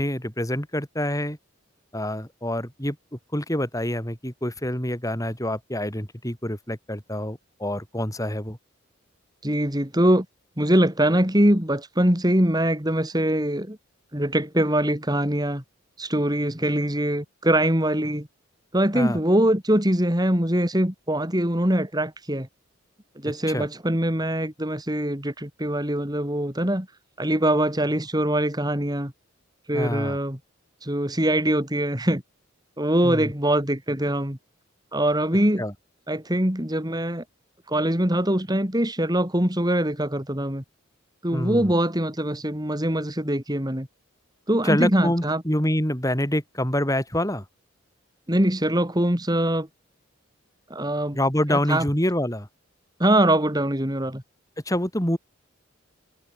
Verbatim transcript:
Represent करता है? अ, और ये खुल के बताइए हमें कि कोई फ़िल्म या गाना जो आपकी आइडेंटिटी को रिफ्लेक्ट करता हो और कौन-सा है वो? जी, जी। तो मुझे लगता है ना कि बचपन से ही मैं एकदम ऐसे डिटेक्टिव वाली कहानियाँ, स्टोरीज़ कह लीजिए, क्राइम वाली, तो आई थिंक हाँ, वो जो चीज़ें हैं मुझे ऐसे बहुत ही उन्होंने अट्रैक्ट किया है। जैसे अच्छा। बचपन में मैं एकदम ऐसे डिटेक्टिव वाली मतलब वो होता है ना, अली बाबा चालीस चोर वाली कहानियाँ, फिर हाँ, अ, जो सीआईडी होती है वो हुँ, देख बहुत देखते थे हम। और अभी अच्छा, आई थिंक जब मैं कॉलेज में था तो उस टाइम पे शेरलॉक होम्स वगैरह देखा करता था मैं। तो वो हुँ। बहुत ही मतलब ऐसे मज़े-मज़े से देखी है मैंने। तो आई थिंक शर्लक हाँ, होम्स जहाँ यू मीन बेनेडिक्ट कम्बरबैच वाला? नहीं, नहीं शर्लॉक होम्स अ अ, रॉबर्ट क्या डाउनी था? जूनियर वाला? हाँ, रॉबर्ट डाउनी जूनियर वाला। अच्छा वो तो मू